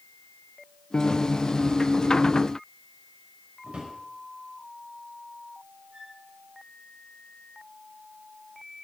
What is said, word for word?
(no speech)